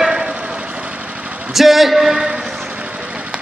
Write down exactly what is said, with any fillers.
যে